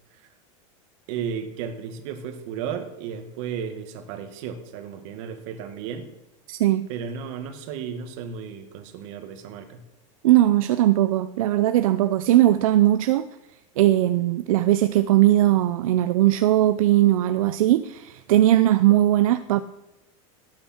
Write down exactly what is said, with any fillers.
eh, que al principio fue furor y después desapareció, o sea, como que no le fue tan bien, Sí. pero no, no soy, no soy muy consumidor de esa marca. No, yo tampoco, la verdad que tampoco. Sí me gustaban mucho eh, las veces que he comido en algún shopping o algo así. Tenían unas muy buenas papas.